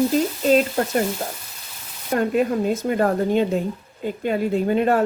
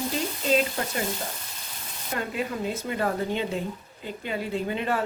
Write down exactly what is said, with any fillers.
Twenty eight percent तक। यहाँ पे हमने इसमें डाल देनी है दही। एक प्याली दही मैंने डाल